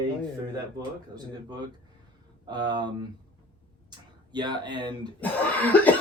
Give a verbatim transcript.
oh, yeah, through yeah. that book. That was yeah. a good book. Um, yeah, and